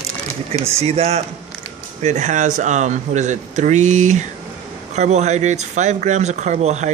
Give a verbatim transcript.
If you can see that, it has um, what is it? Three carbohydrates, five grams of carbohydrates.